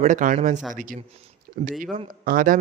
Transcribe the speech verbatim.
അവിടെ കാണുവാൻ സാധിക്കും. ദൈവം ആദാം